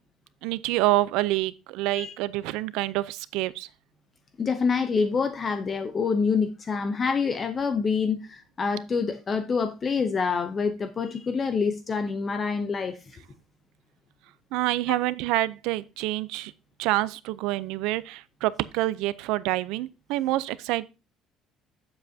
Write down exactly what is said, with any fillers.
Unity of a lake, like a different kind of escapes. Definitely, both have their own unique charm. Have you ever been uh, to the, uh, to a place uh, with a particularly stunning marine life? I haven't had the exchange chance to go anywhere tropical yet for diving. My most exciting